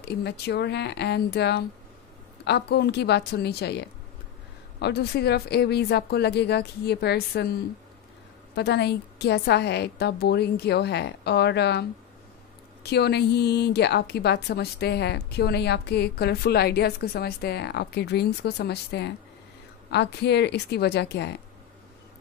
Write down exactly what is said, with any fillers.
Immature हैं and uh, आपको उनकी बात सुननी चाहिए। और दूसरी तरफ एरीज, आपको लगेगा कि ये पर्सन पता नहीं कैसा है, इतना बोरिंग क्यों है, और uh, क्यों नहीं ये आपकी बात समझते हैं, क्यों नहीं आपके कलरफुल आइडियाज़ को समझते हैं, आपके ड्रीम्स को समझते हैं, आखिर इसकी वजह क्या है।